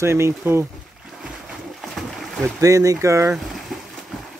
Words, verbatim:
Swimming pool with vinegar